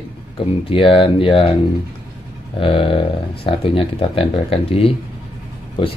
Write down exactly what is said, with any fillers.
Kemudian yang eh, satunya kita tempelkan di posisi